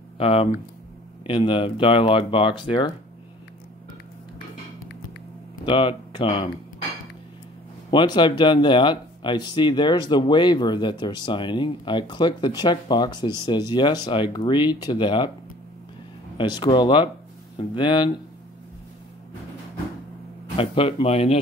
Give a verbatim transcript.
um, in the dialog box there. .com. Once I've done that, I see there's the waiver that they're signing. I click the checkbox that says yes, I agree to that. I scroll up, and then I put my initial